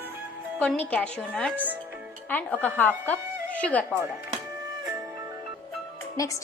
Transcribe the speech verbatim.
కొన్ని cashew nuts and ఒక half cup sugar powder. Next